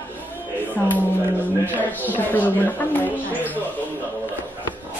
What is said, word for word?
So, ikatulog muna kami.